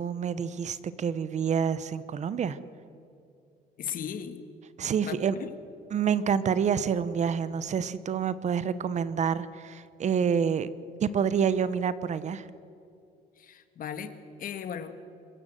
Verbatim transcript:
Tú me dijiste que vivías en Colombia. Sí, Sí, fi- em, cuéntame. me encantaría hacer un viaje. No sé si tú me puedes recomendar eh, qué podría yo mirar por allá. Vale. Eh, bueno,